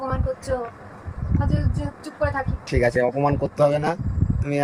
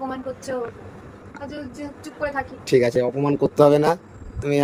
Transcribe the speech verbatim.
অপমান করছো, চুপ করে থাকি। ঠিক আছে, অপমান করতে হবে না।